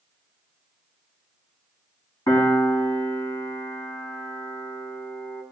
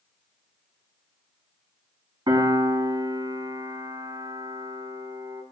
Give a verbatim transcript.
(no speech)